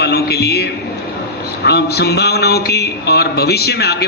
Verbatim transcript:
वालों के लिए संभावनाओं की और भविष्य में आगे